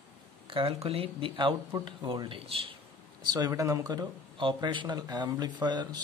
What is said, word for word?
Calculate the output voltage. So, ഇവിടെ നമുക്കൊരു operational amplifier